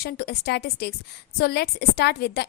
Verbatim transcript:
to statistics. So let's start with the